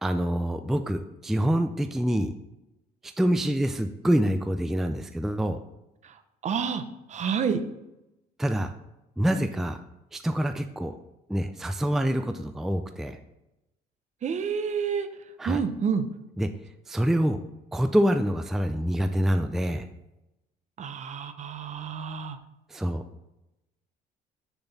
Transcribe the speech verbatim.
あの、僕、基本的に人見知りですっごい内向的なんですけど、ああ、はい。ただ、なぜか人から結構ね、誘われることとか多くて、ええ、うはい。んうん。で、それを断るのがさらに苦手なので、ああ、そう。